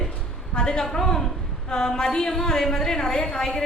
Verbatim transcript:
அதுக்கப்புறம் மதியமும் அதே மாதிரி நிறைய காய்கறி